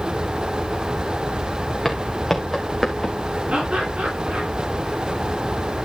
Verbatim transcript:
(no speech)